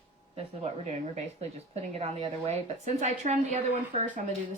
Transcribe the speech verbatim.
this is what we're doing. We're basically just putting it on the other way. But since I trimmed the other one first, I'm going to do the